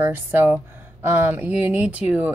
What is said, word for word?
So um, you need to